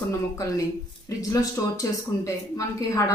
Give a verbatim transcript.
ఉన్న ముక్కల్ని ఫ్రిడ్జ్లో స్టోర్ చేసుకుంటే మనకి హడా